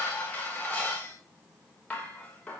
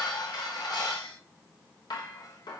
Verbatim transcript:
(no speech)